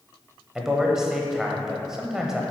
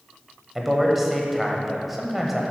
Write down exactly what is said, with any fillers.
I borrowed to save time, but sometimes I